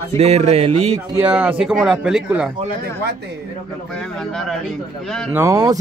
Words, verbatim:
Así de reliquia, así como las películas. O las de Guate. Pero que lo pueden mandar a limpiar. No.